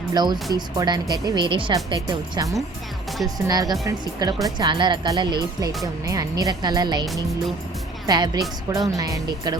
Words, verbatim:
Blouse తీసుకోవడానికి అయితే వేరే షాప్కి అయితే వచ్చాము. చూస్తున్నారుగా ఫ్రెండ్స్, ఇక్కడ కూడా చాలా రకాల లేస్లు అయితే ఉన్నాయి. అన్ని రకాల లైనింగ్లు, ఫ్యాబ్రిక్స్ కూడా ఉన్నాయండి ఇక్కడ.